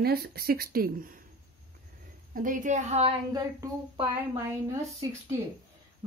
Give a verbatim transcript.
Minus sixty. आता इथे हा angle to pi minus sixty आहे.